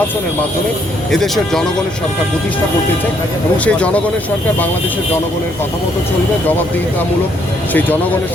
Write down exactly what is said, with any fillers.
নির্বাচনের মাধ্যমে এদেশের জনগণের সরকার প্রতিষ্ঠা করতেছে এবং সেই জনগণের সরকার বাংলাদেশের জনগণের কথা মতো চলবে, জবাবদিহিতামূলক সেই জনগণের